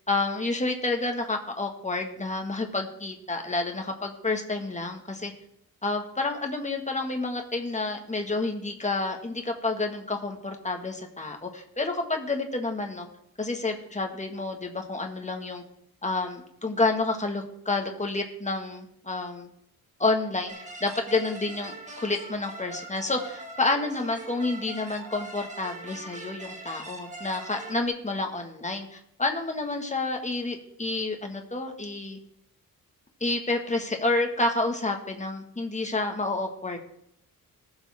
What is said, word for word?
Um, usually talaga nakaka-awkward na makipagkita lalo na kapag first time lang kasi, ah, parang alam mo yun, parang may mga time na medyo hindi ka hindi ka pa gano'n kakomportable sa tao. Pero kapag ganito naman 'no, kasi siyem sabi mo 'di ba kung ano lang yung, um, kung gaano ka kalu kakulit ng, um, online, dapat gano'n din yung kulit mo ng personal. So, paano naman kung hindi naman komportable sa'yo yung tao na ka na-meet mo lang online? Paano mo naman siya iri i-ano 'to, i ipeprese or kakausapin ng hindi siya ma-o-awkward?